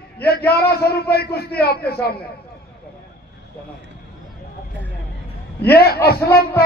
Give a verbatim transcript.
ये ग्यारह सौ रुपए कुश्ती आपके सामने। ये असलम